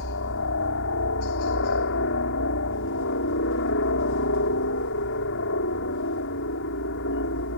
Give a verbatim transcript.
(no speech)